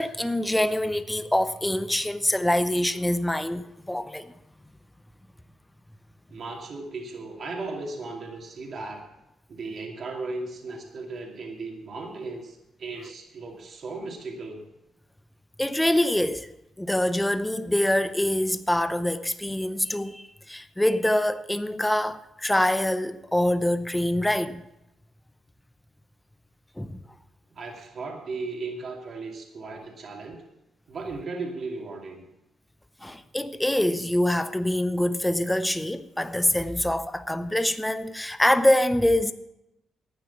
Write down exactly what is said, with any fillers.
Ingenuity of ancient civilization is mind-boggling. Machu Picchu. I've always wanted to see that. The Inca ruins nestled in the mountains. It looks so mystical. It really is. The journey there is part of the experience too, with the Inca trial or the train ride. I've heard the Inca trail is quite a challenge, but incredibly rewarding. It is, you have to be in good physical shape, but the sense of accomplishment at the end is